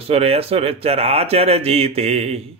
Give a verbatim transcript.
सुर असुर चराचर जीते।